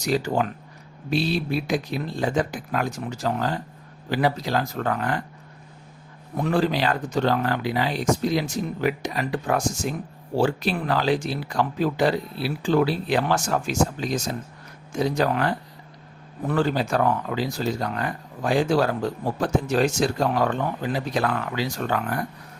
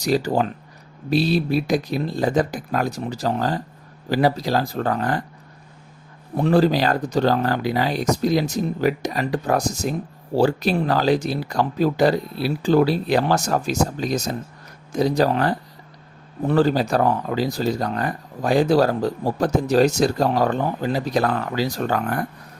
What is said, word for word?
Associate one BE BTech in leather technology முடித்தவங்க விண்ணப்பிக்கலான்னு சொல்கிறாங்க. முன்னுரிமை யாருக்கு தருவாங்க அப்படின்னா experience in wet and processing, working knowledge in computer including MS office application தெரிஞ்சவங்க முன்னுரிமை தரோம் அப்படின்னு சொல்லியிருக்காங்க. வயது வரம்பு முப்பத்தஞ்சு வயசு இருக்கவங்க வரலும் விண்ணப்பிக்கலாம் அப்படின்னு சொல்கிறாங்க.